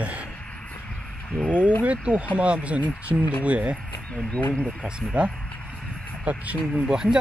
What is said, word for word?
요게 또 아마 무슨 김 누구의 묘인 것 같습니다. 아까 긴 뭐 한 장